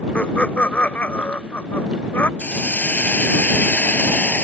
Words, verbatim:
(no speech)